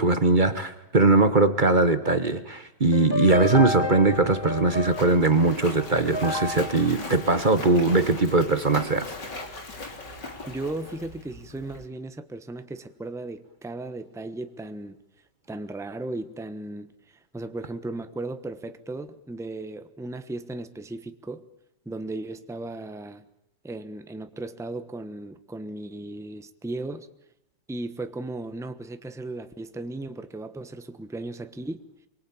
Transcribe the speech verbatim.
Tortugas Ninja, pero no me acuerdo cada detalle. Y, y a veces me sorprende que otras personas sí se acuerden de muchos detalles. No sé si a ti te pasa o tú de qué tipo de persona seas. Yo fíjate que sí soy más bien esa persona que se acuerda de cada detalle tan, tan raro y tan... O sea, por ejemplo, me acuerdo perfecto de una fiesta en específico donde yo estaba en, en otro estado con, con mis tíos y fue como, no, pues hay que hacerle la fiesta al niño porque va a pasar su cumpleaños aquí